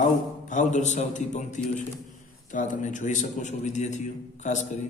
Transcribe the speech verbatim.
ભાવ ભાવ દર્શાવતી પંક્તિઓ છે. તો આ તમે જોઈ શકો છો વિદ્યાર્થીઓ. ખાસ કરી